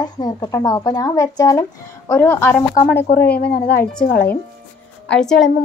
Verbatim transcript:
നീർക്കെട്ടുണ്ടാവും. അപ്പോൾ ഞാൻ വെച്ചാലും ഒരു അരമുക്കാൽ മണിക്കൂർ കഴിയുമ്പോൾ ഞാനിത് അഴിച്ച് കളയും. അഴിച്ച് കളയുമ്പോൾ